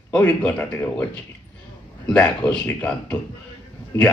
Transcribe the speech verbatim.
অভিজ্ঞতা থেকে বলছি। দেখো শ্রীকান্ত,